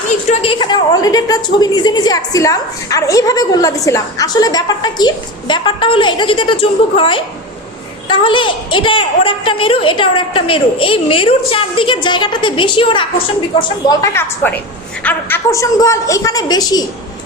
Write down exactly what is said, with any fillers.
একটু আগে এখানে অলরেডি একটা ছবি নিজে নিজে আঁকছিলাম আর এইভাবে গোল্লা দিছিলাম। আসলে ব্যাপারটা কি, ব্যাপারটা হলো এটা যদি একটা চুম্বক হয় তাহলে এটা ওর একটা মেরু, এটা ওর একটা মেরু, এই মেরুর চারদিকের জায়গাটাতে বেশি ওর আকর্ষণ বিকর্ষণ বলটা কাজ করে। আর আকর্ষণ বল এখানে বেশি,